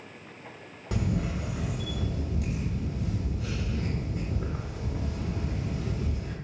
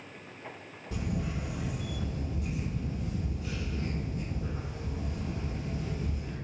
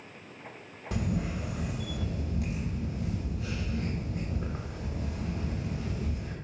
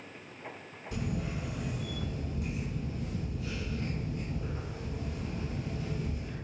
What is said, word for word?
(no speech)